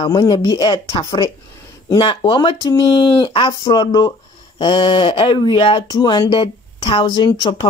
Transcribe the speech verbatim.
Omonya bi e tafre na womatumi afrodo eh awia two hundred thousand chopa